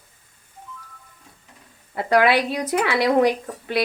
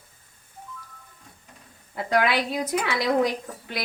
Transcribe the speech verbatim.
આ તળાઈ ગયું છે અને હું એક પ્લેટ